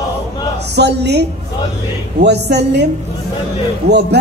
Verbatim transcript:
صلي وسلم وبارك